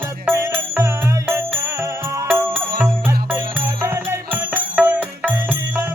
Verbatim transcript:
(no speech)